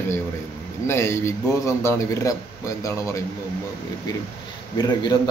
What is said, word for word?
പറയുന്നത്. പിന്നെ ഈ ബിഗ് ബോസ് എന്താണ് ഇവരുടെ എന്താണ് പറയുന്നത് ഇവർ ഇവരെന്താ